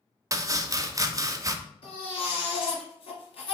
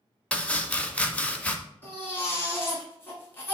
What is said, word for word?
(no speech)